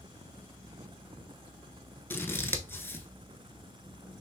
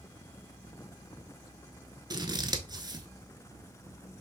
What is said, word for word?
(no speech)